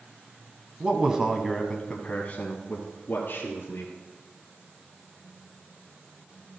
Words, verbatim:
What was all Europe in comparison with what she would lead?